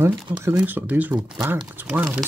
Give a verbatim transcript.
Right, look at these, look, these are all bagged. Wow, this